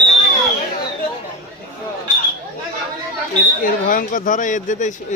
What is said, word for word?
এর এর ভয়ঙ্কর ধরা এর যেতে